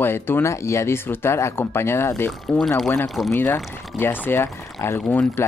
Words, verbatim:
de tuna y a disfrutar acompañada de una buena comida, ya sea algún plato